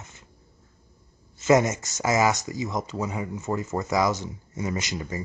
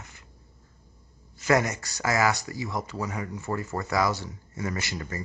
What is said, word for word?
Phoenix, I ask that you help one hundred forty-four thousand in their mission to bring